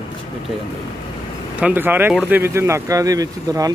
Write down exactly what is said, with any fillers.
बैठे जाते। ਤੁਹਾਨੂੰ ਦਿਖਾ ਰਿਹਾ ਕੋਰਟ ਦੇ ਵਿੱਚ ਨਾਕਾ ਦੇ ਵਿੱਚ ਦੌਰਾਨ